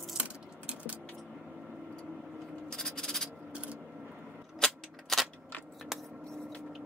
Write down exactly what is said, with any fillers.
(no speech)